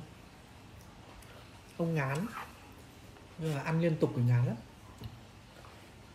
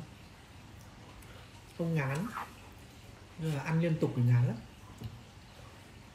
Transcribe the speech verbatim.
Không ngán, nhưng mà ăn liên tục thì ngán lắm.